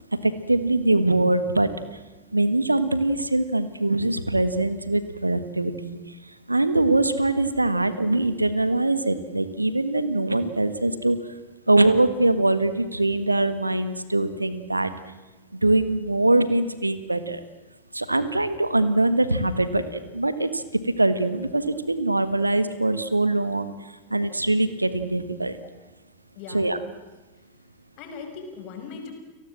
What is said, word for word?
effectively they were, but many companies still confuses presence with productivity. And the worst part is that we internalize it, like even when no one tells us to. However, we have already trained our minds to think that doing more means being better. So I'm trying to unlearn that habit, but but it's difficult because it's been normalized for so long, and it's really getting difficult. So Yeah. yeah. And I think one major